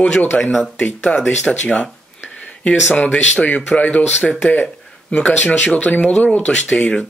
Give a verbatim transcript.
状態になっていった弟子たちが、イエス様の弟子というプライドを捨てて昔の仕事に戻ろうとしている。